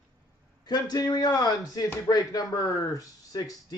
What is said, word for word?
Continuing on, C N C break number sixty.